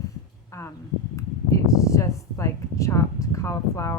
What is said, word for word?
um, it's just like chopped cauliflower